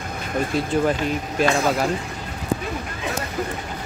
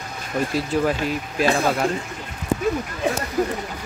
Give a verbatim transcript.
ঐতিহ্যবাহী পেয়ারা বাগান।